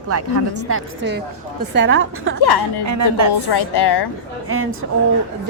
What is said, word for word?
like one hundred mm-hmm. steps to the setup. Yeah, and, and the bowl's right there. And all